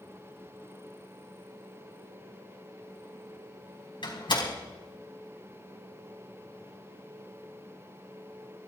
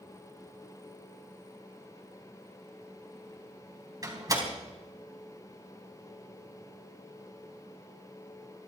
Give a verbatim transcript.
(no speech)